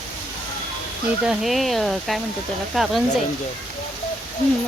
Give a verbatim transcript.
इथं हे काय म्हणतात त्याला कारंजे.